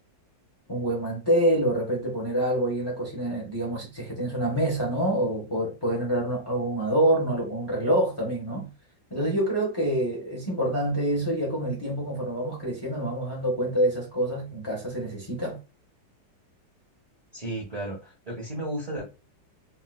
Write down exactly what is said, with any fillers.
un buen mantel o de repente poner algo ahí en la cocina, digamos, si es que tienes una mesa, ¿no? O po- poder dar un, un adorno, algo- un reloj también, ¿no? Entonces yo creo que es importante eso y ya con el tiempo, conforme vamos creciendo, nos vamos dando cuenta de esas cosas que en casa se necesitan. Sí, claro. Lo que sí me gusta